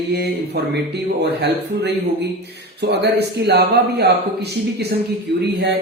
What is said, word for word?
ये इंफॉर्मेटिव और हेल्पफुल रही होगी। सो अगर इसके अलावा भी आपको किसी भी किस्म की क्यूरी है